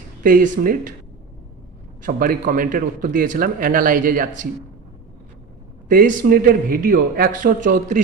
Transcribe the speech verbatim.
তেইশ মিনিট সবারই কমেন্টের উত্তর দিয়েছিলাম। অ্যানালাইজে যাচ্ছি। তেইশ মিনিটের ভিডিও একশো চৌত্রিশ